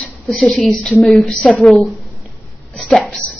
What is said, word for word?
the cities to move several steps